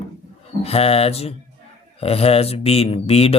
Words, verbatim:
has has been b